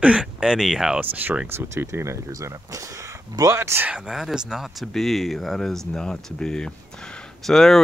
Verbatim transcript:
Any house shrinks with two teenagers in it. But that is not to be. That is not to be. So there we